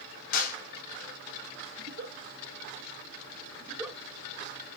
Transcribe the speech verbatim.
(no speech)